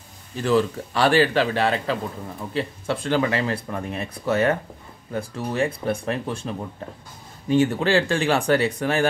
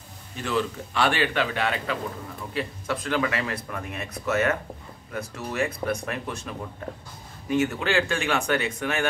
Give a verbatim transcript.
இது இருக்குது, அதை எடுத்து அப்படி டேரெக்டாக போட்டுருங்க. ஓகே, சப்ஸ்டியூட் நம்ம டைம் வேஸ்ட் பண்ணாதீங்க. X square plus two X plus five கொஸ்டினை போட்டேன். நீங்கள் இது கூட எடுத்து எழுதிக்கலாம் சார். எக்ஸ்னால் இதான்